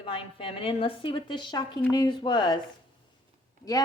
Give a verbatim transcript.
Divine Feminine. Let's see what this shocking news was.